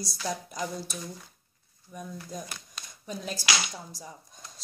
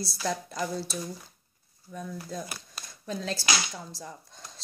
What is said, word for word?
that I will do when the when the next one comes up.